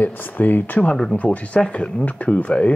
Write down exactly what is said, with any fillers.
It's the two hundred forty-second cuvée